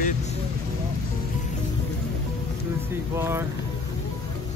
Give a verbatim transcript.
It's Sushi bar.